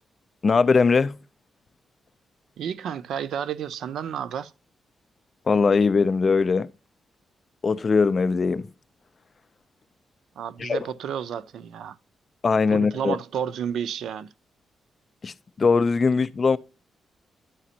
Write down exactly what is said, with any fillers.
Ne haber Emre? İyi kanka idare ediyor. Senden ne haber? Vallahi iyi benim de öyle. Oturuyorum evdeyim. Abi biz hep oturuyoruz zaten ya. Aynen Bul- öyle. Bulamadık doğru düzgün bir iş yani. İşte doğru düzgün bir iş bulam.